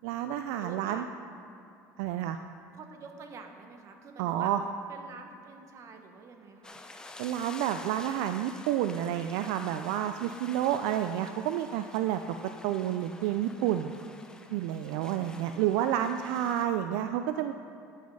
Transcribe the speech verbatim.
ร้านอาหารร้านอะไรนะคะพอจะยกตัวอย่างได้ไหมคะคือแบบว่าเป็นร้านเป็นชายหรือว่ายังไงเป็นร้านแบบร้านอาหารญี่ปุ่นอะไรอย่างเงี้ยค่ะแบบว่าซูชิโร่อะไรอย่างเงี้ยเขาก็มีการคอลแลบกับการ์ตูนหรือเกมญี่ปุ่นอยู่แล้วอะไรเงี้ยหรือว่าร้านชาอย่างเงี้ยเขาก็จะ